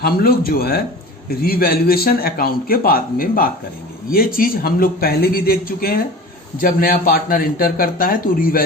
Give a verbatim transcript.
हम लोग जो है रीवैल्यूएशन अकाउंट के बाद में बात करेंगे। ये चीज हम लोग पहले भी देख चुके हैं। जब नया पार्टनर इंटर करता है तो रीवैल्यूएशन